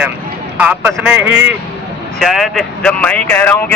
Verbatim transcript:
आपस में ही शायद जब मैं ही कह रहा हूँ कि